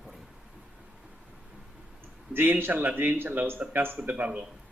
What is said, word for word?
জি ইনশাআল্লাহ জি ইনশাআল্লাহ ওস্তাদ কাজ করতে পারবো।